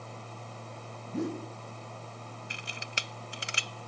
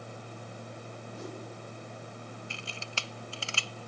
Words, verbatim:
(no speech)